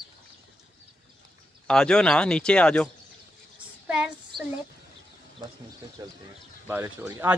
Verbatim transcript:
आ जाओ ना, नीचे आ जाओ। बस नीचे चलते हैं, बारिश हो रही है।